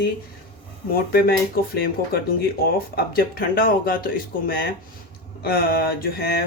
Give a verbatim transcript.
Mode पे मैं इसको फ्लेम को कर दूंगी ऑफ। अब जब ठंडा होगा तो इसको मैं आ, जो है